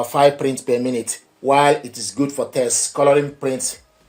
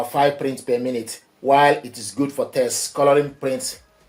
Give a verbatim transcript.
five prints per minute, while it is good for tests. Coloring prints